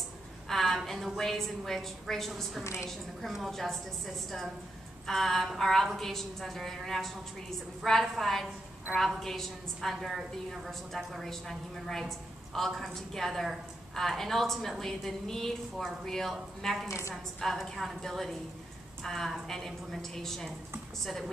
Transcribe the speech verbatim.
um, and the ways in which racial discrimination, the criminal justice system, um, our obligations under international treaties that we've ratified, our obligations under the Universal Declaration on Human Rights all come together, uh, and ultimately the need for real mechanisms of accountability um, and implementation so that we